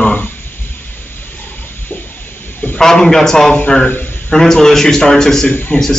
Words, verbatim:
on. The problem got solved, her, her mental issue started to, to